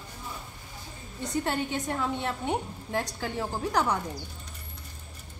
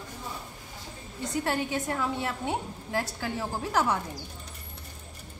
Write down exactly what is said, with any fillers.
इसी तरीके से हम ये अपनी नेक्स्ट कलियों को भी दबा देंगे।